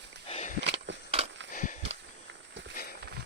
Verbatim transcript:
(no speech)